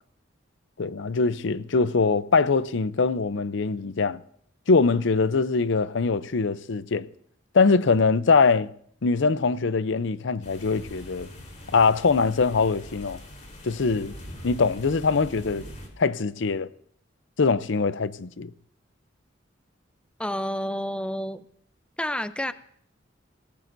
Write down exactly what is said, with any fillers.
对，然后就写就说拜托，请跟我们联谊这样，就我们觉得这是一个很有趣的事件，但是可能在女生同学的眼里看起来就会觉得啊，臭男生好恶心哦，就是你懂，就是他们会觉得太直接了，这种行为太直接。哦，大概